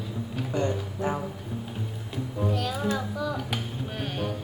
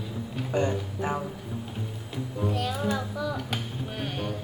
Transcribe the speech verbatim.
เปิดเตาแล้วเราก็มา